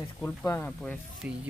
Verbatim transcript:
Disculpa, pues si